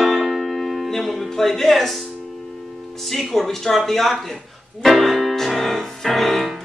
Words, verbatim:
And then when we play this C chord, we start the octave. One, two, three.